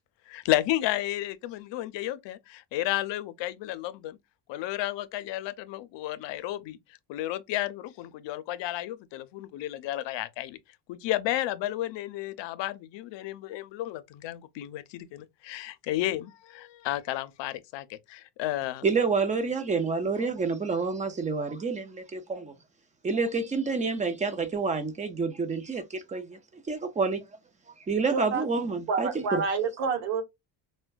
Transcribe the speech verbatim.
lakin ga kamen kamen je yok te era lo ko kay bela London ko lo ran ko kay la tan ko Nairobi ko le rotian ru kun ko jol ko jala yu telefon ko le la gala ka ya kay bi ku ci ya bela bal wone ne taban bi ju ne em long la tan kan ko pin wet ci dikena kayen a kalam farik sake uh ile waloria gen waloria gen bula wonga sile war jelen le ke Congo ile ke chinta ni ben chat ka chwan ke jod joden ci ket ko yet ke ko poli ile ka bu wong man ka ci kur